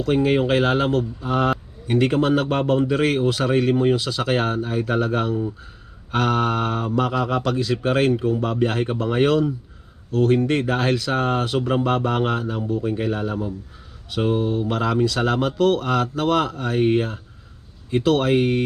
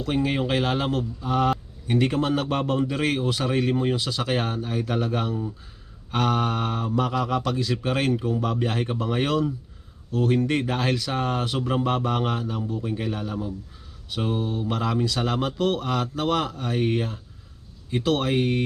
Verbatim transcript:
Kung ngayon kailangan mo uh, hindi ka man nagbaboundary o sarili mo yung sasakyan, ay talagang uh, makakapag-isip ka rin kung babiyahe ka ba ngayon o hindi, dahil sa sobrang baba nga ng booking kay Lalamove. So maraming salamat po, at nawa ay uh, ito ay